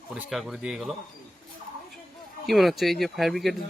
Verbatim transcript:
পরিষ্কার করে দিয়ে গেল। কি মনে হচ্ছে এই যে ফায়ার ব্রিগেড